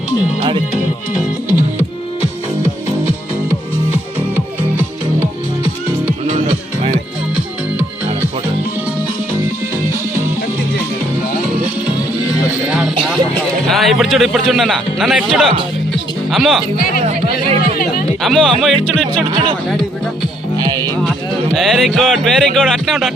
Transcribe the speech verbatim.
ఇప్పుడు చూడు ఇప్పుడు చూడు నాన్న నాన్న ఇటు చూడు అమ్మో అమ్మో అమ్మో ఇటు చూడు ఇటు చూడు చూడు వెరీ గుడ్ వెరీ గుడ్ అట్నే ఉండు